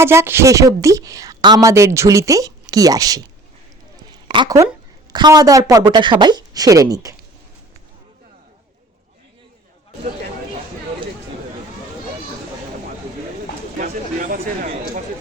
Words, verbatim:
যাক শেষ অবধি আমাদের ঝুলিতে কি আসে। এখন খাওয়া দাওয়ার পর্বটা সবাই সেরে নিক।